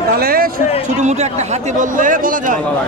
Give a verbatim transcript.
তাহলে শুধু মুঠে একটা হাতি বললে বলা যায়।